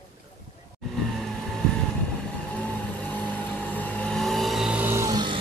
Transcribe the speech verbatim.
(no speech)